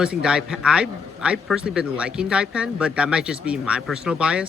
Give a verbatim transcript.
Dye pen, I've, I've personally been liking dye pen, but that might just be my personal bias.